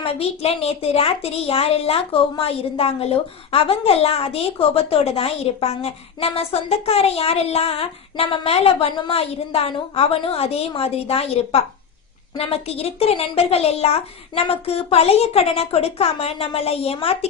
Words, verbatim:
நம்ம வீட்டில் நேற்று ராத்திரி யாரெல்லாம் கோபமாக இருந்தாங்களோ அவங்கெல்லாம் அதே கோபத்தோடு தான் இருப்பாங்க. நம்ம சொந்தக்கார யாரெல்லாம் நம்ம மேலே வன்மமாக இருந்தானோ அவனும் அதே மாதிரி தான் இருப்பான். நமக்கு இருக்கிற நண்பர்கள் எல்லாம் நமக்கு பழைய கடனை கொடுக்காம நம்மளை ஏமாத்தி